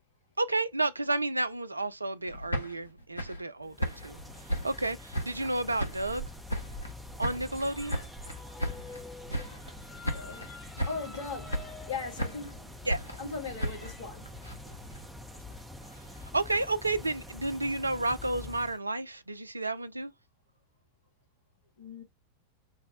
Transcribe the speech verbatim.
Okay, no, because I mean that one was also a bit earlier and it's a bit older too. Okay, did you know about Doves on Nickelodeon? Oh, Doves. Yes, I think. Yeah, I'm familiar with this one. Okay, okay. Then, then do you know Rocco's Modern Life? Did you see that one too? Mm,